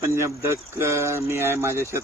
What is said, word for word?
संजय दत्त मी आहे माझ्या